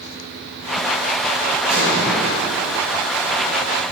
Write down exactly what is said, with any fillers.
(no speech)